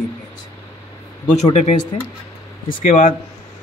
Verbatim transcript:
पेंच, दो छोटे पेंच थे। इसके बाद